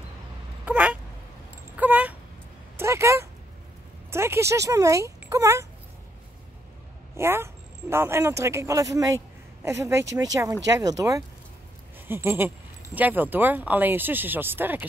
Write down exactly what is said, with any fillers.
Kom maar. Kom maar. Trekken. Trek je zus maar mee. Kom maar. Ja? Dan, en dan trek ik wel even mee. Even een beetje met jou, want jij wil door. Jij wilt door. Alleen je zus is wat sterker.